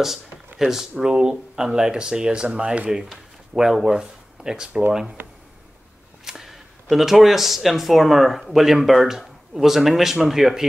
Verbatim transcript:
His role and legacy is, in my view, well worth exploring. The notorious informer William Byrd was an Englishman who appeared